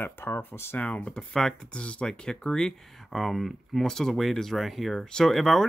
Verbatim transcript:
that powerful sound. But the fact that this is like hickory, um, most of the weight is right here. So if I were